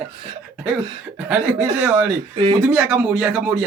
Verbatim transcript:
Ari ari wije oli. Mutumia akamulia akamulia